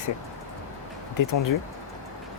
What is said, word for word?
C'est détendu.